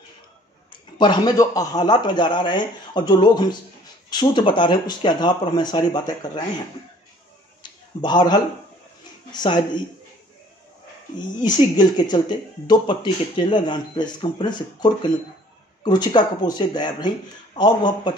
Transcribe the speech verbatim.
पर हमें जो हालात नज़र आ रहे हैं और जो लोग हम सूत्र बता रहे हैं उसके आधार पर हमें सारी बातें कर रहे हैं। बहरहाल शायद इसी गिल के चलते दो पत्ती के टेलर प्रेस कंपनी से खुद रुचिका कपूर से गायब रहीं और वह